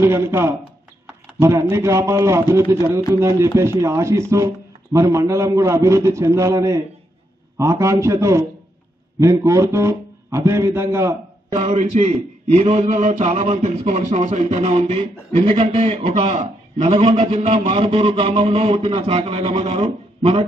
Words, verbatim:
కనుక మరి అన్ని గ్రామాల్లో అభివృద్ధి జరుగుతుందని చెప్పేసి ఆశిస్తూ మరి మండలం కూడా అభివృద్ధి చెందాలనే ఆకాంక్షతో నేను కోరుతూ అదే విధంగా గురించి ఈ రోజులలో చాలా మంది తెలుసుకోవాల్సిన అవసరం ఎంతైనా ఉంది. ఎందుకంటే ఒక నల్గొండ జిల్లా మారుమూరు గ్రామంలో పుట్టిన చాకలైలమ్మ గారు మన